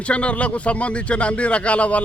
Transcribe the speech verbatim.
పెన్షనర్లకు సంబంధించిన అన్ని రకాల